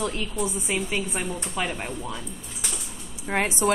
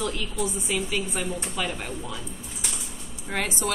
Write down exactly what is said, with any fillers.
equals the same thing because I multiplied it by one. All right, so what